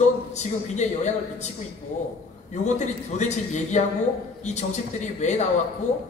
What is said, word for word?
지금 굉장히 영향을 미치고 있고, 요것들이 도대체 얘기하고 이 정책들이 왜 나왔고